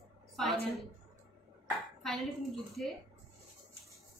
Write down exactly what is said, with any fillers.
finally finally তুমি যুদ্ধে